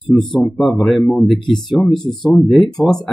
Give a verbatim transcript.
Ce ne sont pas vraiment des questions, mais ce sont des fausses